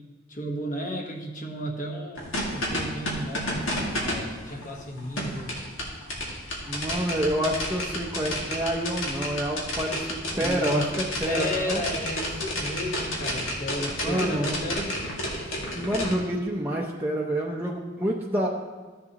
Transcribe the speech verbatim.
tinha uma boneca que tinha até um... Tinha classe nível. Não, eu acho que eu sei qual é, não é aí ou não, é algo parecido. Terra, eu acho que é Terra. É, é, mano, mano, joguei demais Terra, velho. É um jogo muito da...